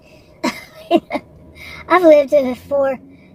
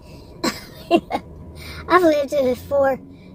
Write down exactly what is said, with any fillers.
I've lived in a four